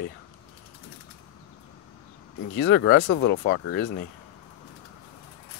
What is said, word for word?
He's an aggressive little fucker, isn't he?